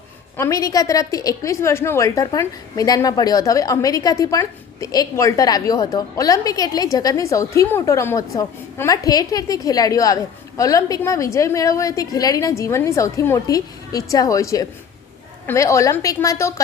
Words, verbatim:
America તરફથી એકવીસ વર્ષનો વોલ્ટર પણ મેદાનમાં પડ્યો હતો. હવે અમેરિકાથી પણ એક વોલ્ટર આવ્યો હતો. ઓલિમ્પિક એટલે જગતની સૌથી મોટો રમોત્સવ. આમાં ઠેર ઠેરથી ખેલાડીઓ આવે. ઓલિમ્પિકમાં વિજય મેળવવો એ તે ખેલાડીના જીવનની સૌથી મોટી ઈચ્છા હોય છે. હવે ઓલિમ્પિકમાં તો